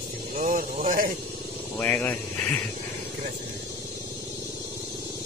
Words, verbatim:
Lur, woi. Woi.